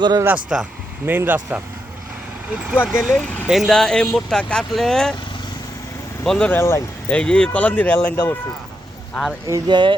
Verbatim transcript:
ঘরের রাস্তা মেইন রাস্তা একটু গেলেই এটা এই মোড়টা কাটলে বন্ধ রেল লাইন, এই যে কলান্দি রেল লাইনটা বসছে। আর এই যে